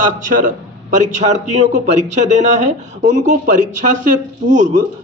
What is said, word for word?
अक्षर परीक्षार्थियों को परीक्षा देना है, उनको परीक्षा से पूर्व